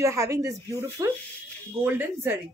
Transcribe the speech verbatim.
You are having this beautiful golden zari.